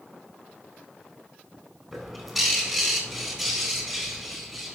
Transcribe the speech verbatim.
(no speech)